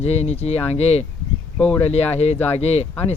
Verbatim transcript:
जे नीची आंगे पौडली आहे जागे आणि